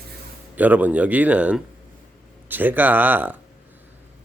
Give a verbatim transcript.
여러분, 여기는 제가